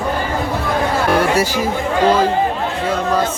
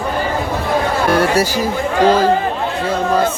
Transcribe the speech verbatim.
দেশি কই, রেল মাছ,